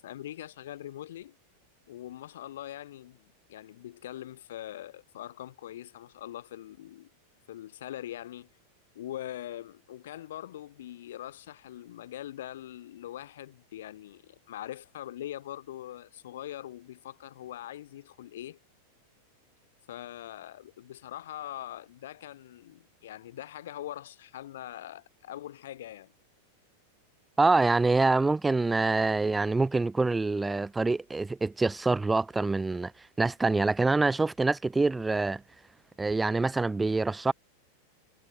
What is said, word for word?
في امريكا شغال ريموتلي، وما شاء الله يعني يعني بيتكلم في في ارقام كويسه ما شاء الله في ال في السالري يعني. و... وكان برضو بيرشح المجال ده لواحد يعني معرفة ليا برضو صغير وبيفكر هو عايز يدخل ايه. فبصراحة ده كان يعني ده حاجة هو رشحها لنا اول حاجة يعني. اه يعني هي ممكن آه، يعني ممكن يكون الطريق اتيسر له اكتر من ناس تانية، لكن انا شفت ناس كتير آه، يعني مثلا بيرشحوا